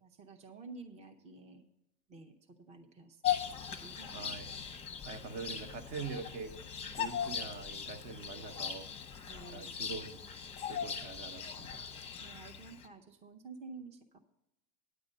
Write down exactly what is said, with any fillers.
아 제가 정원님 이야기에 네 저도 많이 배웠습니다. 감사합니다. 아, 아이 감사드립니다. 같은 이렇게 교육 분야인 가수님 만나서 네. 즐거운 즐거운 대화 나눴습니다. 네, 아이들한테 아주 좋은 선생님이실 것 같아요.